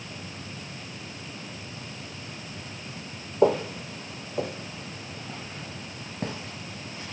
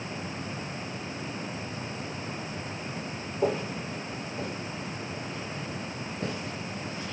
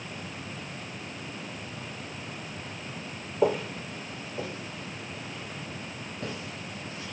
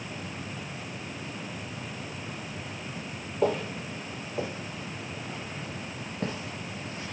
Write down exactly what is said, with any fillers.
(no speech)